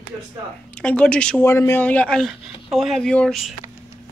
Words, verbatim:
Your stuff. I got just a watermelon. I got. I. I will have yours.